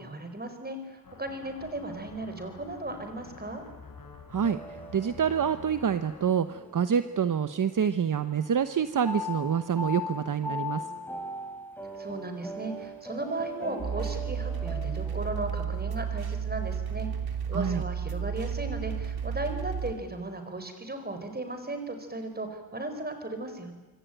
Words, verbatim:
和らぎますね。他にネットで話題になる情報などはありますか？はい、デジタルアート以外だとガジェットの新製品や珍しいサービスの噂もよく話題になります。そうなんですね。その場合も公式発表や出どころの確認が大切なんですね。噂はい、は広がりやすいので、話題になっているけどまだ公式情報は出ていませんと伝えるとバランスが取れますよ。